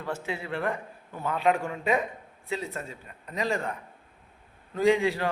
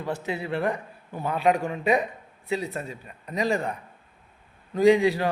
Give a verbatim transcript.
First ఏం చెప్పారా, నువ్వు మాట్లాడుకుని ఉంటే చెల్లిస్తా అని చెప్పిన అన్నా లేదా? నువ్వేం చేసినావు?